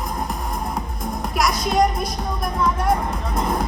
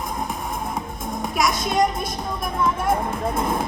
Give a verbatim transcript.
Cashier Vishnu Gangadhar.